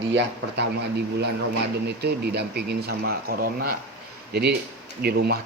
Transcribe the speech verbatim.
Dia pertama di bulan Ramadan itu didampingin sama corona, jadi di rumah